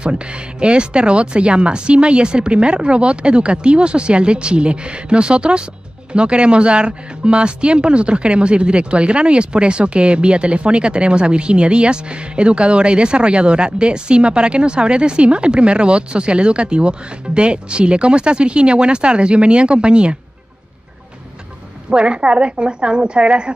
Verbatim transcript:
Este robot se llama Sima y es el primer robot educativo social de Chile. Nosotros no queremos dar más tiempo, nosotros queremos ir directo al grano y es por eso que vía telefónica tenemos a Virginia Díaz, educadora y desarrolladora de Sima, para que nos hable de Sima, el primer robot social educativo de Chile. ¿Cómo estás, Virginia? Buenas tardes, bienvenida en compañía. Buenas tardes, ¿cómo están? Muchas gracias